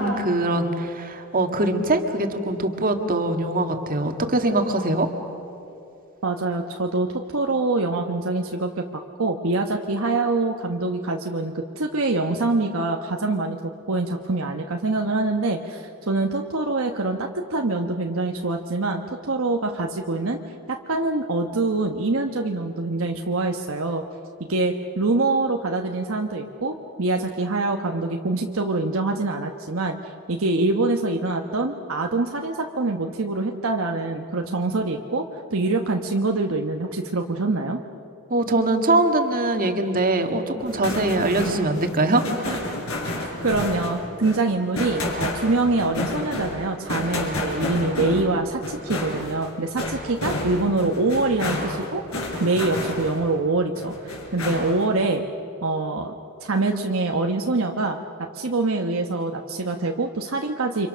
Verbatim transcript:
그런 어, 그림체? 그게 조금 돋보였던 영화 같아요. 어떻게 생각하세요? 맞아요. 저도 토토로 영화 굉장히 즐겁게 봤고, 미야자키 하야오 감독이 가지고 있는 그 특유의 영상미가 가장 많이 돋보인 작품이 아닐까 생각을 하는데, 저는 토토로의 그런 따뜻한 면도 굉장히 좋았지만, 토토로가 가지고 있는 약간은 어두운 이면적인 면도 굉장히 좋아했어요. 이게 루머로 받아들인 사람도 있고, 미야자키 하야오 감독이 공식적으로 인정하지는 않았지만, 이게 일본에서 일어났던 아동 살인 사건을 모티브로 했다라는 그런 정설이 있고, 또 유력한 증거들도 있는데 혹시 들어보셨나요? 어, 저는 처음 듣는 얘긴데 어, 조금 자세히 알려주시면 안 될까요? 그럼요. 등장인물이 두 명의 어린 소녀잖아요. 자매인데 이름이 메이와 사츠키거든요. 근데 사츠키가 일본어로 오월이라는 뜻이고 메이 역시도 영어로 오월이죠. 근데 오월에 어, 자매 중에 어린 소녀가 납치범에 의해서 납치가 되고 또 살인까지